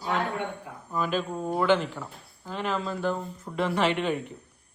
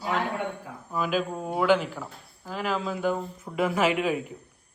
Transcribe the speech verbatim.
അവൻ്റെ കൂടെ നിൽക്കണം. അങ്ങനെ ആകുമ്പോൾ എന്താവും, ഫുഡ് നന്നായിട്ട് കഴിക്കും.